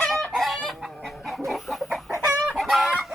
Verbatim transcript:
(no speech)